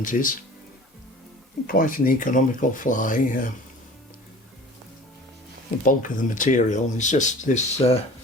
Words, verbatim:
It is quite an economical fly. Uh, the bulk of the material is just this uh,